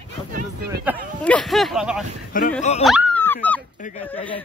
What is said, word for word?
Okay, let's do it.